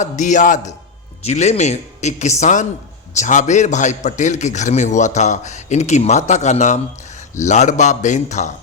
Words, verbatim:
दियाद जिले में एक किसान झाबेर भाई पटेल के घर में हुआ था। इनकी माता का नाम लाडबा बेन था।